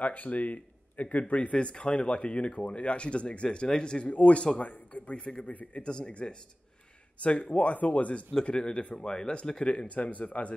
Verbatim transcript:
actually a good brief is kind of like a unicorn. It actually doesn't exist. In agencies, we always talk about good briefing, good briefing. It doesn't exist. So what I thought was is look at it in a different way. Let's look at it in terms of as a